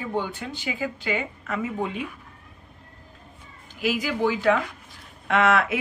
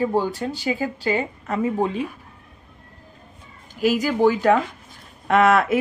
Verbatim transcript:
বলছেন, সেক্ষেত্রে আমি বলি এই যে বইটা এই